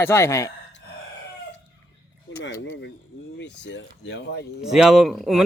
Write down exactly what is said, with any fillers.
ซอยให้ผู้หน่อยมันไม่เสียเดี๋ยวเสียบ่